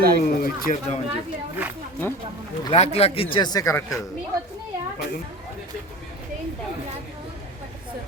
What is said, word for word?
ఇచ్చేద్దామని చెప్పి black lock ఇచ్చేస్తే correct.